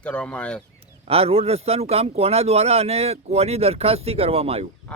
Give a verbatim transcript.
કરવામાં આવ્યા છે. આ રોડ રસ્તાનું કામ કોના દ્વારા અને કોની દરખાસ્તથી કરવામાં આવ્યું?